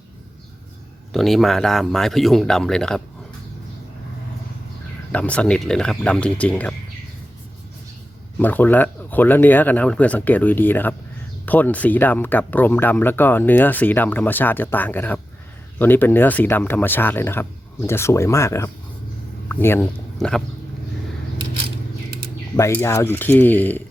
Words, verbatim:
ตัวนี้มาด้ามไม้พยุงดำเลยนะครับดำสนิทเลยนะครับดำจริงๆครับมันคนละคนละเนื้อกันนะครับเพื่อนๆสังเกตดูดีๆนะครับพ่นสีดำกับรมดำแล้วก็เนื้อสีดำธรรมชาติจะต่างกันครับตัวนี้เป็นเนื้อสีดำธรรมชาติเลยนะครับมันจะสวยมากครับเนียนนะครับใบยาวอยู่ที่